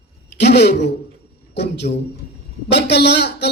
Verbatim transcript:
Kiboro, Kumjo. But kala, kala